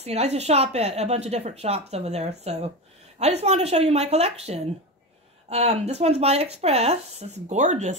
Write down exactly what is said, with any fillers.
You know, I just shop at a bunch of different shops over there, so I just wanted to show you my collection. Um, this one's by Express. It's gorgeous.